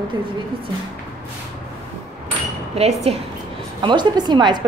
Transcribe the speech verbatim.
Вот видите? Здрасте. А можно поснимать?